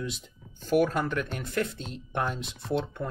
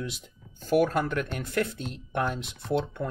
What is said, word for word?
used four hundred fifty times four point